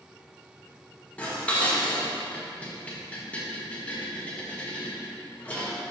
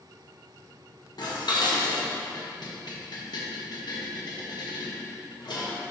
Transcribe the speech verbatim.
(no speech)